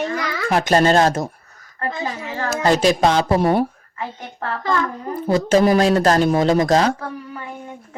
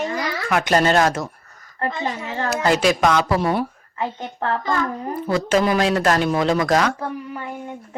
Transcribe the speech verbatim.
అట్లనే రాదు. అయితే పాపము ఉత్తమమైన దాని మూలముగా